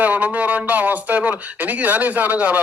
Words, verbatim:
വേണമെന്ന് പറയേണ്ട അവസ്ഥ. എനിക്ക് ഞാൻ ഈ സാധനം കാണാം.